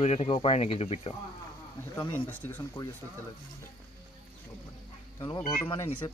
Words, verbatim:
জড়িত থাকিব পাৰে নেকি দুৰ্বৃত্ত সেইটো আমি ইনভেষ্টিগেশ্যন কৰি আছোঁ এতিয়ালৈকে তেওঁলোকৰ ঘৰটো মানে নিচে